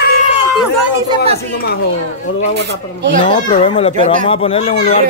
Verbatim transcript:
No, probémosle, pero vamos a ponerle en un lugar